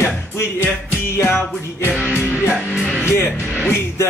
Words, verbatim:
Yeah, we the F B I, we the F B I. Yeah, we the